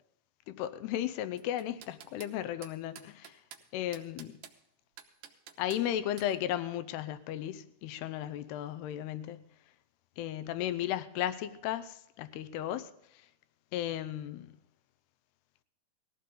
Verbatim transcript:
Tipo, me dice, me quedan estas, ¿cuáles me recomendás? Eh, ahí me di cuenta de que eran muchas las pelis, y yo no las vi todas, obviamente. Eh, también vi las clásicas, las que viste vos. Eh,